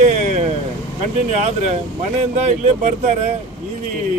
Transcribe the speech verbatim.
Continue ಆದರೆ ಮನೆಯಿಂದ ಇಲ್ಲೇ ಬರ್ತಾರೆ. ಈ